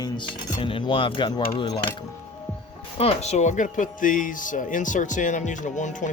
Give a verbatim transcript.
and, and why I've gotten to where I really like them. All right, so I've got to put these uh, inserts in. I'm using a one twenty